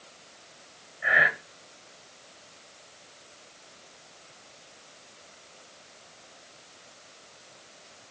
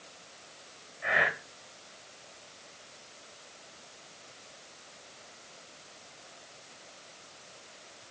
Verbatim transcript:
(no speech)